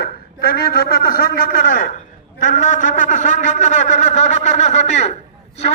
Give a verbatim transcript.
त्यांनी झोपेत श्रम घेतलेला आहे, त्यांना झोपेत श्रम घेतलेला आहे, त्यांना जागा करण्यासाठी